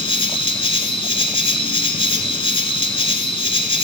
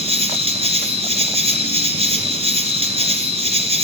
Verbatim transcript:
(no speech)